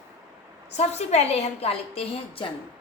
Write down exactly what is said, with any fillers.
सबसे पहले हम क्या लिखते हैं, जन्म।